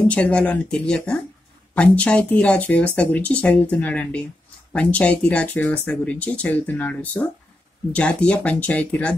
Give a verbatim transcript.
ఏం చదవాలో అని తెలియక పంచాయతీరాజ్ వ్యవస్థ గురించి చదువుతున్నాడండి. పంచాయతీరాజ్ వ్యవస్థ గురించి చదువుతున్నాడు. సో జాతీయ పంచాయతీరాజ్